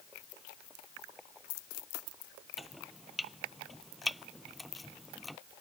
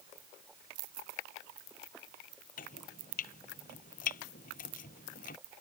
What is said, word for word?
(no speech)